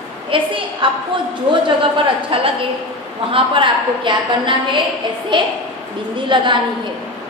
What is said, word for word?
ऐसे आपको जो जगह पर अच्छा लगे वहां पर आपको क्या करना है, ऐसे बिंदी लगानी है।